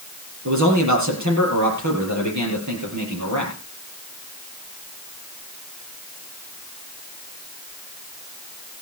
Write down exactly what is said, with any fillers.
It was only about September or October that I began to think of making a rack.